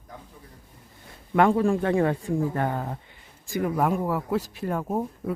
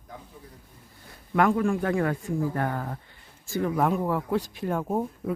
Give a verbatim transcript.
망고 농장에 왔습니다. 지금 망고가 꽃이 피려고